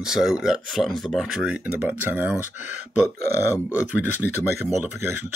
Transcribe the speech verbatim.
So that flattens the battery in about ten hours. But um, if we just need to make a modification